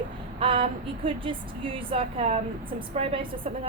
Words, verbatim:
Um, you could just use like um, some spray base or something like